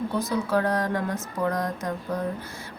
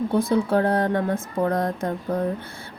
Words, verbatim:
গোসল করা, নামাজ পড়া, তারপর